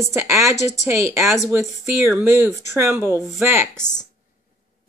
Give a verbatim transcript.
is to agitate, as with fear, move, tremble, vex.